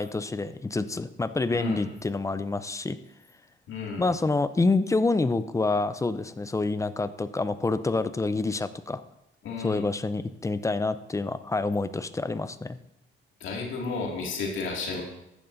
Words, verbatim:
毎年でいつつ、まあ、やっぱり便利っていうのもありますし、うん、まあその隠居後に僕はそうですね、そういう田舎とか、まあ、ポルトガルとかギリシャとか、うん、そういう場所に行ってみたいなっていうのは、はい、思いとしてありますね。だいぶもう見据えてらっしゃ